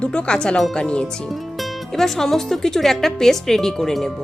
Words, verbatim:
দুটো কাঁচা লঙ্কা নিয়েছি। এবার সমস্ত কিছুর একটা পেস্ট রেডি করে নেব।